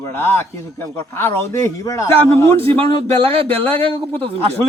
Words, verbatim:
বড়া কিছু কাম কর খারাও দেহি বড়া তা আমি মুনসি মানুষ বেলাগে বেলাগে কত